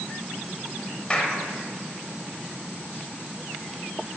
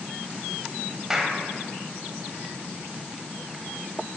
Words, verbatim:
(no speech)